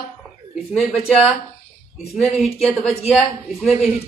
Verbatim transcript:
इसमें बचा, इसमें भी हिट किया तो बच गया, इसमें भी हिट